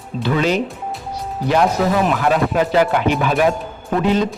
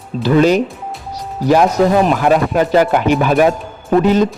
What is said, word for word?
धुळे यासह महाराष्ट्राच्या काही भागात पुढील